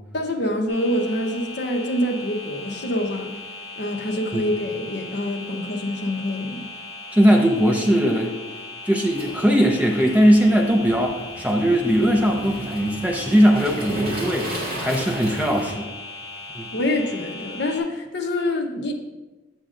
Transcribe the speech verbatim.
但是比方说，如果他是在正在读博士的话，呃，他是可以给研呃本科生上课的。正在读博士，就是也可以也是也可以，但是现在都比较少，就是理论上都不太允许，但实际上还是有很多，因为还是很缺老师。我也觉得，但是但是你。